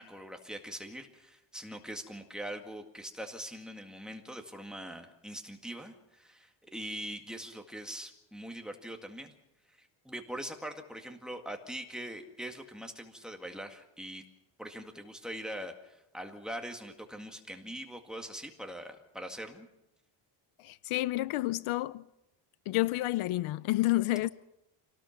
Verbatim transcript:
coreografía que seguir, sino que es como que algo que estás haciendo en el momento de forma instintiva y, y eso es lo que es muy divertido también. Bien, por esa parte, por ejemplo, a ti, ¿qué, qué es lo que más te gusta de bailar? Y, por ejemplo, ¿te gusta ir a, a lugares donde tocan música en vivo, cosas así para, para hacerlo? Sí, mira que justo yo fui bailarina, entonces